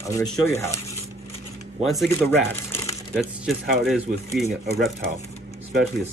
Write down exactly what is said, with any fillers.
I'm gonna show you how. Once they get the rats, that's just how it is with feeding a reptile, especially a